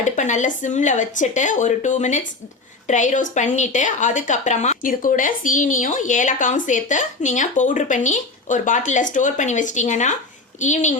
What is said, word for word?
அடுப்பை நல்லா சிம்ல வச்சுட்டு ஒரு டூ மினிட்ஸ் ட்ரை ரோஸ்ட் பண்ணிட்டு அதுக்கப்புறமா இது கூட சீனியும் ஏலக்காவும் சேர்த்து நீங்க பவுடர் பண்ணி ஒரு பாட்டில ஸ்டோர் பண்ணி வச்சிட்டீங்கன்னா ஈவினிங்